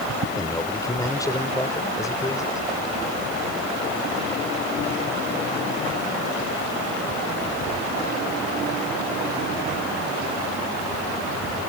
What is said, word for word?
And nobody can manage the demographic as it is.